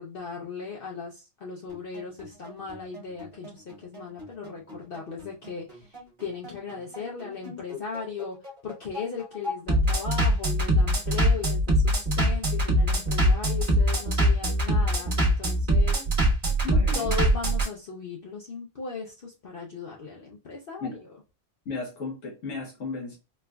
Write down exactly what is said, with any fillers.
Darle a las, a los obreros esta mala idea, que yo sé que es mala, pero recordarles de que tienen que agradecerle al empresario porque es el que les da trabajo, les da empleo y les da sustento, y sin el empresario ustedes no serían nada. Entonces todos vamos a subir los impuestos para ayudarle al empresario. Me, me, has, me has convencido.